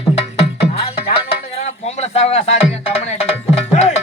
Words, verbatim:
பொம்பளை சாவகா சாதிக்க கம்மனாட்டி